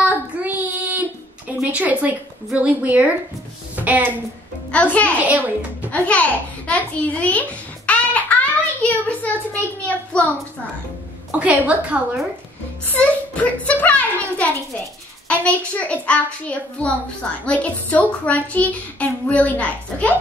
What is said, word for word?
green. And make sure it's like really weird and okay. Alien. Okay, that's easy. And I want you, Priscilla, to make me a flame sign. Okay, what color? Surprise me with anything. And make sure it's actually a flame sign. Like it's so crunchy and really nice, okay?